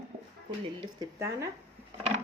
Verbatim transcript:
كل اللفت بتاعنا